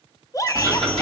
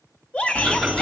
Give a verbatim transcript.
(no speech)